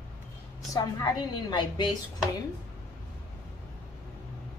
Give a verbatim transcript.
So I'm adding in my base cream.